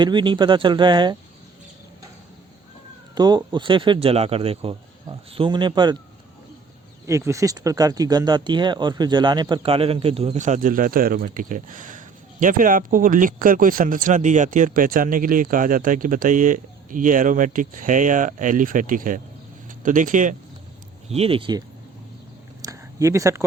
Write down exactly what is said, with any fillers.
फिर भी नहीं पता चल रहा है तो उसे फिर जला कर देखो। सूंघने पर एक विशिष्ट प्रकार की गंध आती है और फिर जलाने पर काले रंग के धुएं के साथ जल रहा है तो एरोमेटिक है। या फिर आपको लिख कर कोई संरचना दी जाती है और पहचानने के लिए कहा जाता है कि बताइए ये एरोमेटिक है या एलिफेटिक है। तो देखिए ये देखिए ये भी षटकोण